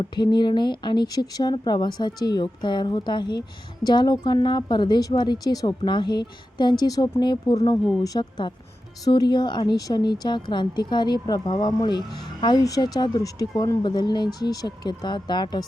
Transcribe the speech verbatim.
मोठे निर्णय आणि शिक्षण प्रवासाचे योग तयार होत आहे. ज्या लोकांना परदेशवारीचे स्वप्न आहे त्यांची स्वप्ने पूर्ण होऊ शकतात. सूर्य आणि शनीच्या क्रांतिकारी प्रभावामुळे आयुष्याचा दृष्टिकोन बदलण्याची शक्यता दाट असते.